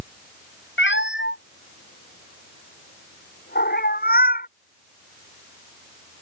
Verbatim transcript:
(no speech)